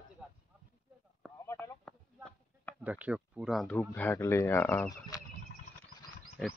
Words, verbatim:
देखियो पूरा धूप भए गेलै आब।